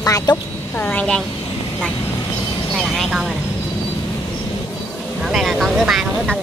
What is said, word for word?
ba chút uh, An Giang. Đây, đây là hai con rồi nè. Còn đây là con thứ ba, con thứ tư.